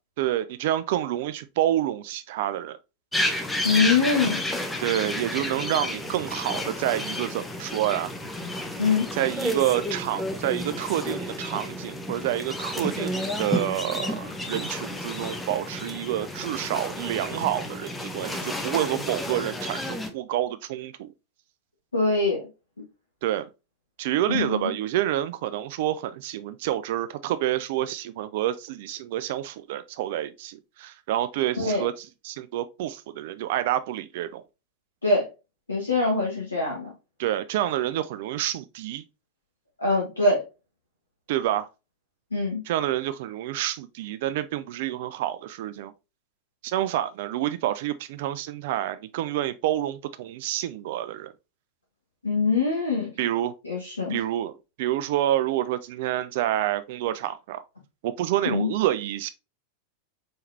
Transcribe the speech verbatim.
对，你这样更容易去包容其他的人。嗯。对，也就能让你更好的在一个怎么说呀？嗯，在一个场，在一个特定的场景，或者在一个特定的人群之中，保持一个至少良好的人际关系，就不会和某个人产生过高的冲突。对。对，举一个例子吧，有些人可能说很喜欢较真儿，他特别说喜欢和自己性格相符的人凑在一起，然后对和自己性格不符的人就爱答不理这种。对，有些人会是这样的。对，这样的人就很容易树敌。嗯，对。对吧？嗯。这样的人就很容易树敌，但这并不是一个很好的事情。相反呢，如果你保持一个平常心态，你更愿意包容不同性格的人。嗯。比如，也是。比如，比如说，如果说今天在工作场上，我不说那种恶意